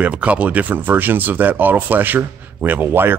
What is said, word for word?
We have a couple of different versions of that auto flasher. We have a wire